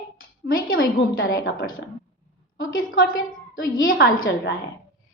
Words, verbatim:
वहीं के वहीं घूमता रहेगा पर्सन। ओके स्कॉर्पियंस, तो ये हाल चल रहा है।